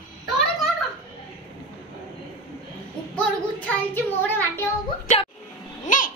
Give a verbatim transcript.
तोरे कोन ऊपर गुच्छालची मोरे वाटे होबो ने